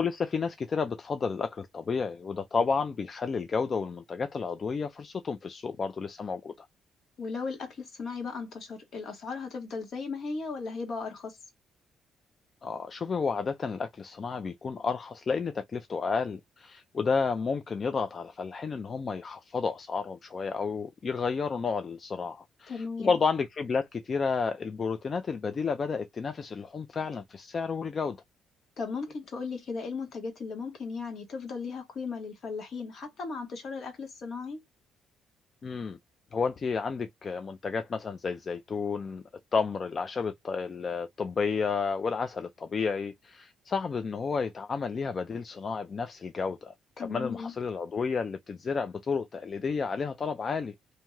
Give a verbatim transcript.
ولسه في ناس كتيرة بتفضّل الأكل الطبيعي، وده طبعًا بيخلّي الجودة والمنتجات العضوية فرصتهم في السوق برضه لسه موجودة. ولو الأكل الصناعي بقى انتشر، الأسعار هتفضل زي ما هي والّا هيبقى أرخص؟ آه، شوفي هو عادةً الأكل الصناعي بيكون أرخص لإن تكلفته أقل، وده ممكن يضغط على الفلاحين إن هم يخفّضوا أسعارهم شوية أو يغيّروا نوع الزراعة. تمام. وبرضه عندِك في بلاد كتيرة البروتينات البديلة بدأت تنافس اللحوم فعلًا في السعر والجودة. طب ممكن تقول لي كده إيه المنتجات اللي ممكن يعني تفضل ليها قيمة للفلاحين حتى مع انتشار الأكل الصناعي؟ إمم. هو أنتِ عندِك منتجات مثلًا زي الزيتون، التمر، الأعشاب الط الطبية والعسل الطبيعي، صعب إن هو يتعمل ليها بديل صناعي بنفس الجودة. كمان تمام. المحاصيل العضوية اللي بتتزرع بطرق تقليدية عليها طلب عالي.